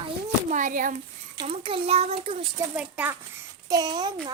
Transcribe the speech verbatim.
മരം നമുക്കെല്ലാവർക്കും ഇഷ്ടപ്പെട്ട തേങ്ങ